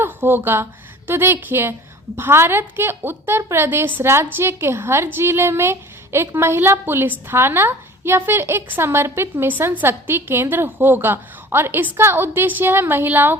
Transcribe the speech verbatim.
होगा। तो देखिए, भारत के उत्तर प्रदेश राज्य के हर जिले में एक महिला पुलिस थाना या फिर एक समर्पित मिशन शक्ति केंद्र होगा और इसका उद्देश्य है महिलाओं